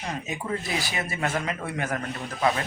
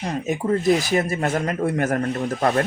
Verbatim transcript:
হুম accurate যে Asian যে measurement ওই মেজারমেন্টের মধ্যে পাবেন।